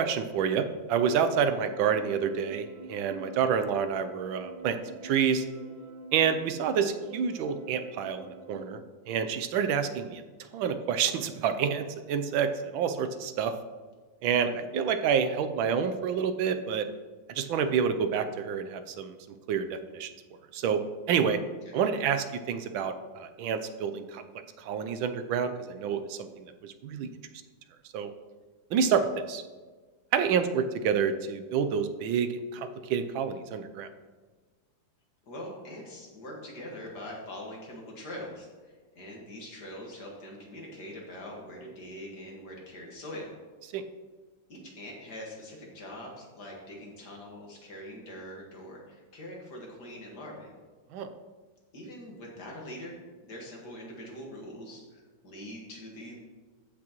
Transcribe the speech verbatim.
Question for you. I was outside of my garden the other day, and my daughter-in-law and I were uh, planting some trees, and we saw this huge old ant pile in the corner. And she started asking me a ton of questions about ants and insects and all sorts of stuff. And I feel like I held my own for a little bit, but I just want to be able to go back to her and have some some clear definitions for her. So anyway, I wanted to ask you things about uh, ants building complex colonies underground because I know it was something that was really interesting to her. So let me start with this. How do ants work together to build those big and complicated colonies underground? Well, ants work together by following chemical trails, and these trails help them communicate about where to dig and where to carry soil. See. Each ant has specific jobs like digging tunnels, carrying dirt, or caring for the queen and larvae. Oh, Even without a leader, their simple individual rules lead to the